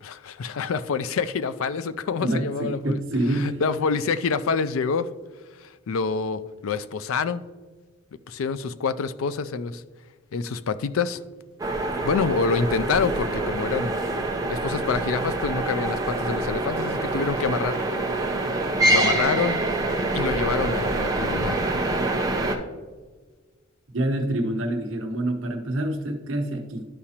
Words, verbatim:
La policía Girafales, ¿o cómo se llamaba la Sí, policía? sí. La policía Girafales llegó, lo, lo esposaron, le pusieron sus cuatro esposas en los, en sus patitas. Bueno, o lo intentaron, porque como eran esposas para jirafas, pues no cambian las patas de los elefantes, así que tuvieron que amarrar. Lo amarraron y lo llevaron. Ya en el tribunal le dijeron, bueno, para empezar, ¿usted qué hace aquí?